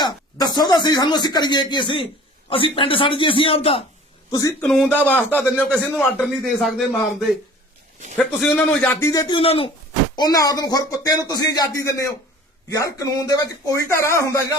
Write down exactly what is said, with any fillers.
ਦੱਸੋ ਤਾਂ ਸਹੀ ਸਾਨੂੰ, ਅਸੀਂ ਕਰੀਏ ਕੀ? ਅਸੀਂ ਅਸੀਂ ਪਿੰਡ ਛੱਡ ਜੀ ਅਸੀਂ ਆਪਦਾ? ਤੁਸੀਂ ਕਾਨੂੰਨ ਦਾ ਵਾਸਤਾ ਦਿੰਦੇ ਹੋ, ਕਿਸੇ ਨੂੰ ਆਰਡਰ ਨਹੀਂ ਦੇ ਸਕਦੇ ਮਾਰਨ ਦੇ, ਫਿਰ ਤੁਸੀਂ ਉਹਨਾਂ ਨੂੰ ਆਜ਼ਾਦੀ ਦੇਤੀ, ਉਹਨਾਂ ਨੂੰ ਉਹਨਾਂ ਆਦਮਖੋਰ ਕੁੱਤਿਆਂ ਨੂੰ ਤੁਸੀਂ ਆਜ਼ਾਦੀ ਦਿੰਦੇ ਹੋ। ਯਾਰ ਕਾਨੂੰਨ ਦੇ ਵਿੱਚ ਕੋਈ ਧਾਰਾ ਹੁੰਦਾ ਜਿਹੜਾ